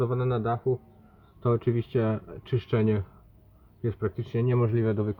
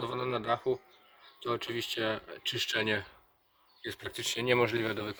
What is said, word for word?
na dachu, to oczywiście czyszczenie jest praktycznie niemożliwe do wykonania.